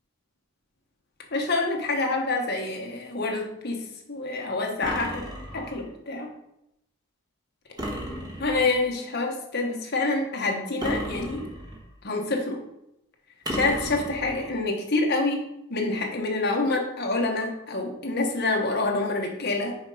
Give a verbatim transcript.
مش هقول لك حاجة عاملة زي وورلد بيس وأوزع أكل وبتاع. أنا يعني مش حوار ستات، بس فعلا هدينا يعني هنصفنا. عشان أنا اكتشفت حاجة إن كتير قوي من من العلماء علماء أو الناس اللي أنا بقراها اللي هم الرجالة